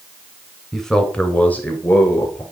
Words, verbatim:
He felt there was a woe